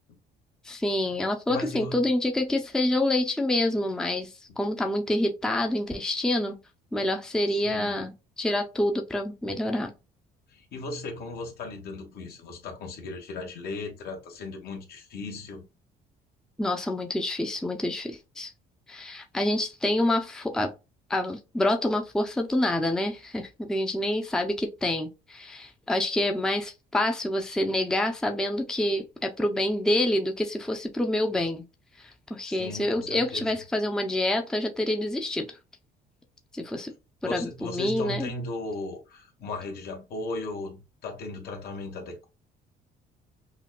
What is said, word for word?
Sim, ela falou que Mas assim, eu. tudo indica que seja o leite mesmo, mas como tá muito irritado o intestino, o melhor Sim. seria tirar tudo para melhorar. E você, como você está lidando com isso? Você está conseguindo tirar de letra? Está sendo muito difícil? Nossa, muito difícil, muito difícil. A gente tem uma fo- a, a- brota uma força do nada, né? A gente nem sabe que tem. Acho que é mais fácil você negar sabendo que é pro bem dele do que se fosse pro meu bem. Porque se Sim, com eu, eu que tivesse certeza. que fazer uma dieta, eu já teria desistido. Se fosse por, a- Você- por vocês mim, estão né? tendo uma rede de apoio? Está tendo tratamento adequado?